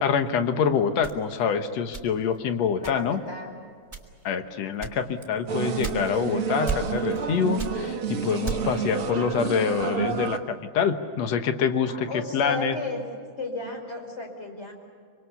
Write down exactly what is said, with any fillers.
Arrancando por Bogotá, como sabes, yo, yo vivo aquí en Bogotá, ¿no? Aquí en la capital puedes llegar a Bogotá, acá te recibo y podemos pasear por los alrededores de la capital. No sé qué te guste, qué O sea planes. que, que ya, o sea que ya